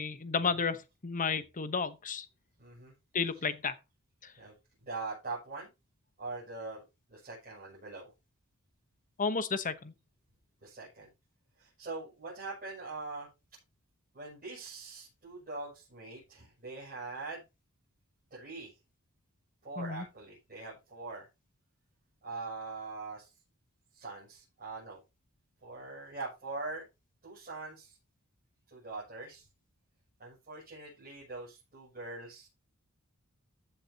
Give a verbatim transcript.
the mother of my two dogs. Mm-hmm. They look like that. Yeah. The top one or the the second one below? Almost the second. The second. So what happened? Uh, when these two dogs mate, they had three, four Mm-hmm. actually. They have four uh s- sons. Uh no, four. Yeah, four. Two sons, two daughters. Unfortunately, those two girls